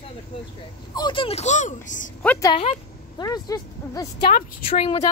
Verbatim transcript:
It's on the close tracks. Oh, it's on the close! What the heck? There's just the stopped train without